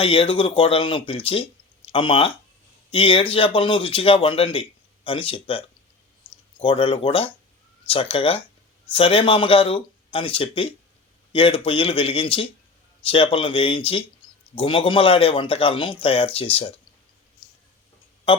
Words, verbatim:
ఏడుగురు కోడలను పిలిచి, అమ్మ, ఈ ఏడు చేపలను రుచిగా వండండి అని చెప్పారు. కోడళ్ళు కూడా చక్కగా సరే మామగారు అని చెప్పి ఏడు పొయ్యిలు వెలిగించి చేపలను వేయించి గుమగుమలాడే వంటకాలను తయారు చేశారు.